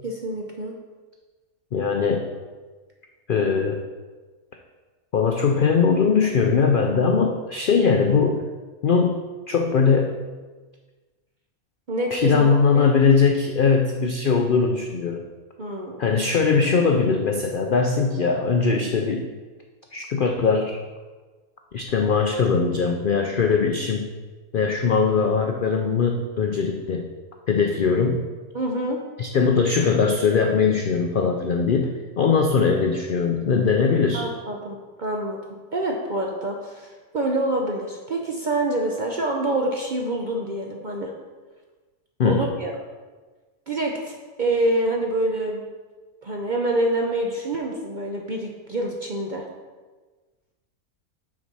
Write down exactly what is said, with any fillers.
Kesinlikle. Yani e, valla çok önemli olduğunu düşünüyorum ya ben de, ama şey yani bunun çok böyle Net bir zaman ne? planlanabilecek, evet, bir şey olduğunu düşünüyorum. Hmm. Hani şöyle bir şey olabilir mesela, dersin ki ya önce işte bir şu kadar işte maaş kazanacağım veya şöyle bir işim veya şu mal ve varlıklarımı öncelikle hedefliyorum. Hı hı. İşte bu da şu kadar sürede yapmayı düşünüyorum falan filan deyip ondan sonra evde düşünüyorum de denebilir. Anladım, anladım. Evet, bu arada böyle olabilir. Peki sence mesela şu an doğru kişiyi buldun diyelim hani. Olur Hı. ya. Direkt eee, hani böyle hani hemen evlenmeyi düşünür müsün böyle bir yıl içinde?